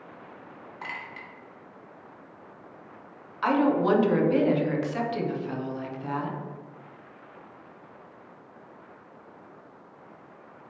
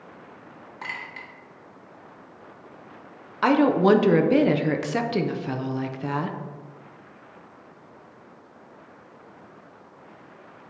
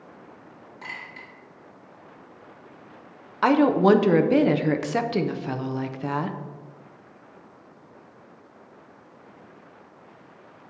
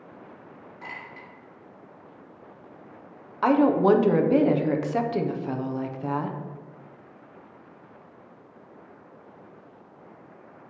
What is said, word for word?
I don't wonder a bit at her accepting a fellow like that.